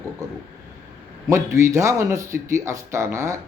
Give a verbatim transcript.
करू. मग द्विधा मनस्थिती असताना